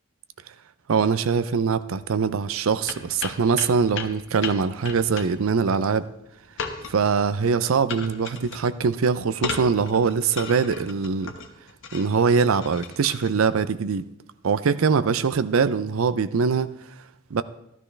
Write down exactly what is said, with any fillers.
هو أنا شايف إنها بتعتمد على الشخص، بس إحنا مثلا لو هنتكلم على حاجة زي إدمان الألعاب، فهي صعب إن الواحد يتحكم فيها، خصوصا لو هو لسه بادئ ال... إن هو يلعب أو يكتشف اللعبة دي جديد. هو كده كده مبقاش واخد باله إن هو بيدمنها.